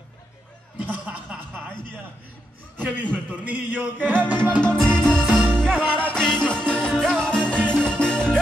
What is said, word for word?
¡Que viva el tornillo! ¡Que viva el tornillo! ¡Qué baratito! ¡Qué baratito!